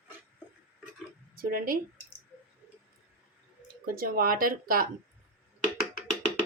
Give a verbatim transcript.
చూడండి కొంచెం వాటర్ కా